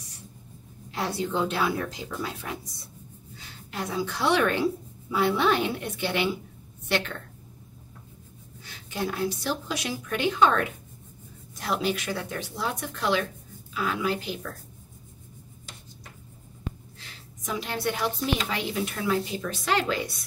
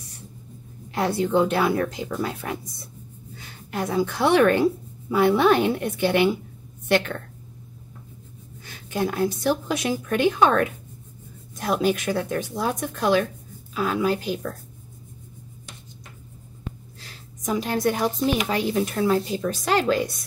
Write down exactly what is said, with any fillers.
as you go down your paper, my friends. As I'm coloring, my line is getting thicker. Again, I'm still pushing pretty hard to help make sure that there's lots of color on my paper. Sometimes it helps me if I even turn my paper sideways